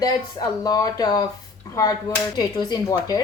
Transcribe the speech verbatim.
That's a lot of hard work. Potatoes in water.